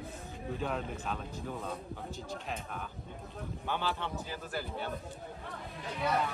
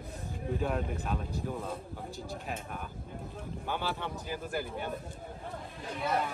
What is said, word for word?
有点那个啥了，激动了，我们进去看一下啊。妈妈他们之前都在里面嘛。